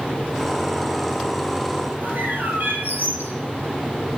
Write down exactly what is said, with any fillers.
(no speech)